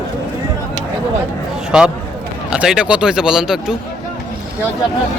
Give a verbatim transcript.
সব। আচ্ছা এটা কত হয়েছে বলেন তো একটু।